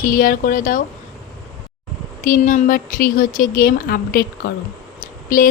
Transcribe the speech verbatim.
Clear করে দাও। তিন নম্বর ট্রিক হচ্ছে গেম আপডেট করো। প্লে